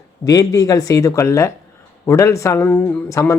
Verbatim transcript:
வேள்விகள் செய்து கொள்ள, உடல் சம் சம்பந்த